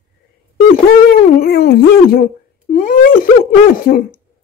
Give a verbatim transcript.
Então é um, é um vídeo muito útil